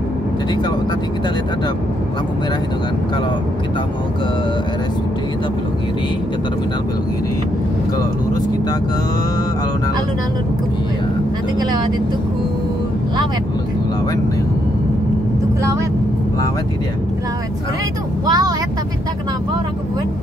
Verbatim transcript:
Jadi kalau tadi kita lihat ada lampu merah itu kan, kalau kita mau ke R S U D kita belok kiri, ke terminal belok kiri. Kalau lurus kita ke alun-alun. Alun-alun Kebumen. Iya, nanti ngelewatin Tugu Lawet. Tugu Lawet yang Tugu Lawet. Lawet itu ya. Lawet. Sebenarnya itu Walet, tapi entah kenapa orang Kebumen